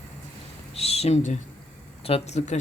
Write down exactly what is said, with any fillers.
Şimdi tatlı kaşığı